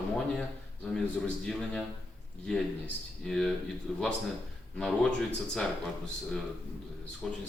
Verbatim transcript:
Гармонія замість розділення, єдність. І, і власне, народжується церква, сходження